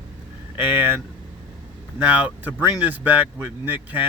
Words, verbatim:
And now to bring this back with Nick Cannon.